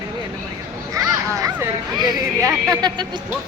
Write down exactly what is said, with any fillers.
என்ன மாதிரி சரி தெரியுறியா